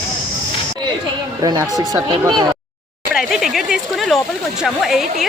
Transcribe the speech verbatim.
ఇప్పుడైతే టికెట్ తీసుకుని లోపలికి వచ్చాము. ఎయిట్